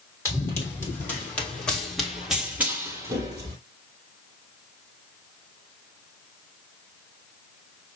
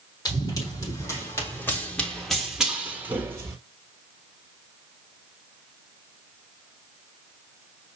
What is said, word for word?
(no speech)